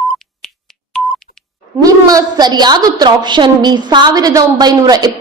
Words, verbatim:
ನಿಮ್ಮ ಸರಿಯಾದ ಉತ್ತರ ಆಪ್ಷನ್ ಬಿ ಸಾವಿರದ ಒಂಬೈನೂರ